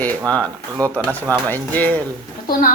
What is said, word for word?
Ma, luto na si Mama Angel. Ito na.